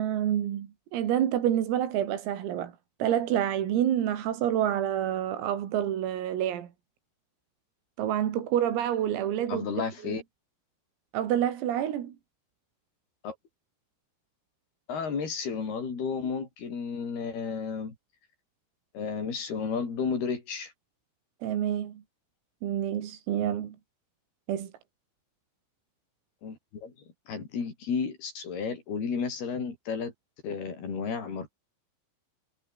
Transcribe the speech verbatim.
آمم، ده أنت بالنسبة لك هيبقى سهل بقى، تلات لاعبين حصلوا على أفضل لاعب. طبعًا أنتم كورة بقى والأولاد أفضل وكده. لاعب في إيه؟ أفضل لاعب في العالم. أف آه، ميسي، رونالدو، ممكن آآ آآ ميسي، رونالدو، مودريتش. تمام، ماشي يالّا اسأل. ممكن هادّيكِ سؤال، قولي لي مثلًا تلات أنواع مارك